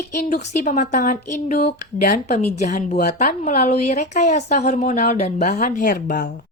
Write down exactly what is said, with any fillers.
induksi pematangan induk, dan pemijahan buatan melalui rekayasa hormonal dan bahan herbal.